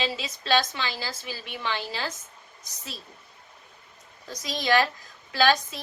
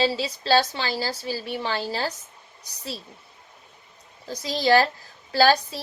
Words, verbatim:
then this plus minus will be minus C. So see here, plus C